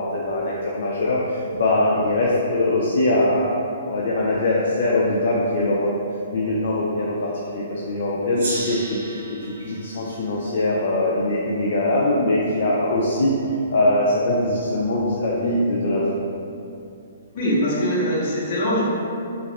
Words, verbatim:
avec un majeur, bah, il reste euh, aussi un, on va dire un adversaire redoutable qui est l'Europe, l'Union européenne en particulier, parce que l'Union européenne, c'est est, est une puissance financière euh, inégalable, mais qui a aussi euh, certains positionnements vis-à-vis de, de l'Afrique. Oui, parce que euh, c'est c'est là où